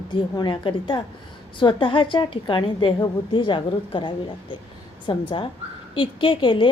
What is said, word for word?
बुद्धी होण्याकरिता स्वतःच्या ठिकाणी देहबुद्धी जागृत करावी लागते. समजा इतके केले